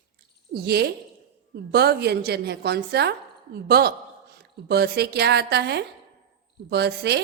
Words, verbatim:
ये ब व्यंजन है। कौन सा? ब। ब से क्या आता है? ब से